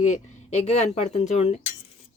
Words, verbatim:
Egg కనపడుతుంది చూడండి.